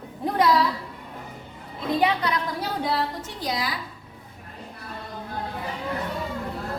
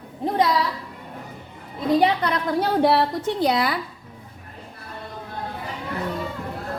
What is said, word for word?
Ini udah, ininya karakternya udah kucing ya.